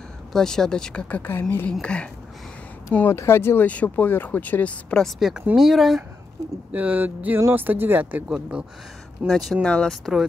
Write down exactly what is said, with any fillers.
Площадочка какая миленькая. Вот, ходила еще поверху через проспект Мира. девяносто девятый год был. Начинала строиться.